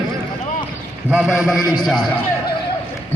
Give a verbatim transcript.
Bapak Evangelista.